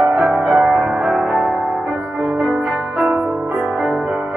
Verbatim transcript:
(no speech)